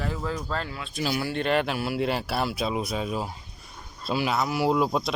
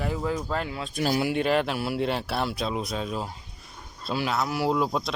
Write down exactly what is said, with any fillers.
ગાયું ગાયું પાઈને મસ્તીના મંદિર આવ્યા હતા ને મંદિરે કામ ચાલુ છે. જો તમને આમ ઓલો પતરા